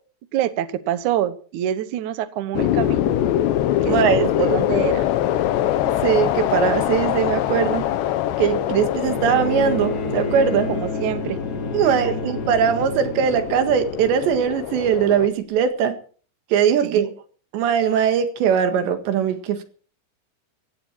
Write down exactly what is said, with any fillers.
Bicicleta, ¿qué pasó? Y ese sí nos acomodó el camino, que sí, ¿de Maestro. dónde era? Sí, que para, sí, sí, me acuerdo. Que Crispy se estaba miando, ¿se acuerda? Como siempre. Mae, y paramos cerca de la casa, y era el señor, sí, el de la bicicleta, que dijo Sí, que, mae, el mae, qué bárbaro, para mí, que